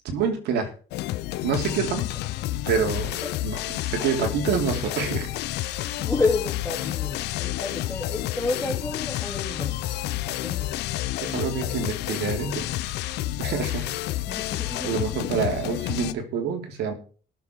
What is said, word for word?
Muy mira, no sé qué son, pero no, sé que patitas no son. Tengo que investigar eso. A lo mejor para un siguiente juego que sea